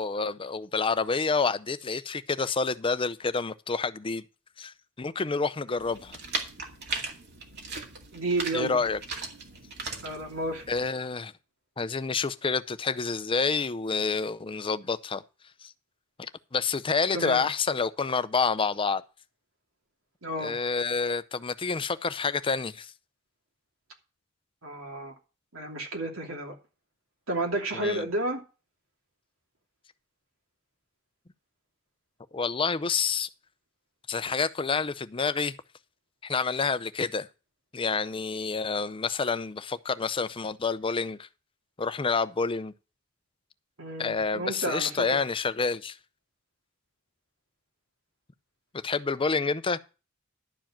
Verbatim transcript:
وبالعربية وعديت لقيت في كده صالة بدل كده مفتوحة جديد. ممكن نروح نجربها. ديل ايه يلا. رأيك؟ لا لا موافق. آه عايزين نشوف كده بتتحجز ازاي و... ونظبطها. بس بتهيألي تبقى تمام. أحسن لو كنا أربعة مع بعض. اه آه طب ما تيجي نفكر في حاجة تانية. اه ما هي مشكلتها كده بقى. انت ما عندكش حاجة مم. تقدمها؟ والله بص، بس الحاجات كلها اللي في دماغي احنا عملناها قبل كده. يعني آه، مثلا بفكر مثلا في موضوع البولينج، نروح نلعب بولينج. مم، آه بس ممتع على قشطة فكرة. يعني شغال. بتحب البولينج انت؟